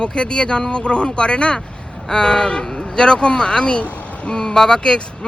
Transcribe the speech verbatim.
মুখে দিয়ে জন্মগ্রহণ করে না, যেরকম আমি বাবাকে